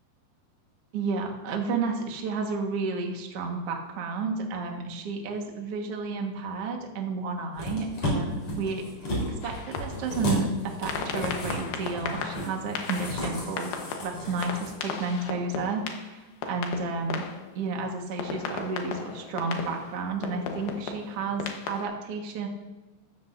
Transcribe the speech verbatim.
Yeah, uh, Vanessa, she has a really strong background. Um, she is visually impaired in one eye. Um, we expect that this doesn't affect her a great deal. She has a condition called retinitis pigmentosa, and um, you know, as I say, she's got a really sort of strong background, and I think she has adaptation